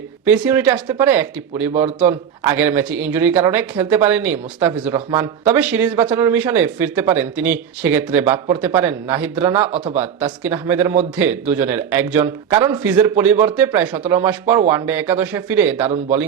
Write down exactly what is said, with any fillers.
Pace ইউনিটে আসতে পারে একটি পরিবর্তন। আগের ম্যাচে ইনজুরির কারণে খেলতে পারেনি মুস্তাফিজুর রহমান, তবে সিরিজ বাঁচানোর মিশনে ফিরতে পারেন তিনি। সেক্ষেত্রে বাদ পড়তে পারেন নাহিদ রানা অথবা তাসকিন আহমেদের মধ্যে দুজনের একজন, কারণ ফিজের পরিবর্তে প্রায় সতেরো মাস পর ওয়ানডে একাদশে ফিরে দারুণ বোলিং